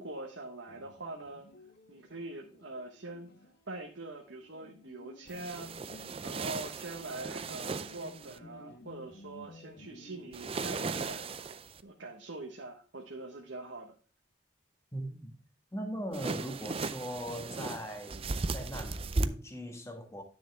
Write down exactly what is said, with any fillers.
如果想来的话呢，你可以呃先办一个，比如说旅游签啊，然后先来呃做本啊，或者说先去悉尼感受一下，我觉得是比较好的。嗯，那么如果说在在那里定居生活，